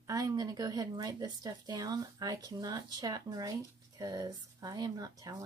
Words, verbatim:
I'm going to go ahead and write this stuff down. I cannot chat and write because I am not talented.